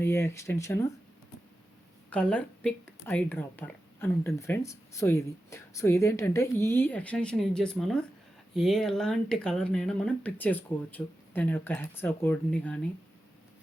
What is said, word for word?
ఈ extension colour pick I dropper అని ఉంటుంది ఫ్రెండ్స్. సో ఇది సో ఇదేంటంటే ఈ ఎక్స్టెన్షన్ యూజ్ చేసి మనం ఏ ఎలాంటి కలర్నైనా మనం పిక్ చేసుకోవచ్చు. దాని యొక్క హెక్సా కోడ్ని కానీ